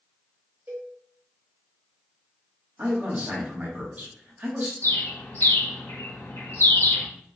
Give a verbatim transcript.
I have gone aside from my purpose. I was